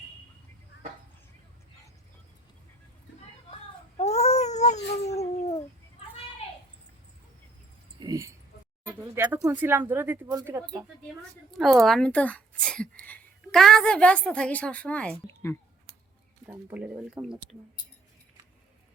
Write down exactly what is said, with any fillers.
এতক্ষণ ছিলাম ধরে দিতে বলতে পারতাম। ও আমি তো কাজে ব্যস্ত থাকি সবসময়। দাম বলে ওয়েলকাম ব্যাক টু